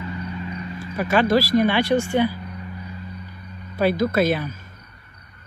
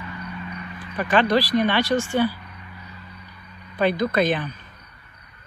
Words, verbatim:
Пока дождь не начался, пойду-ка я.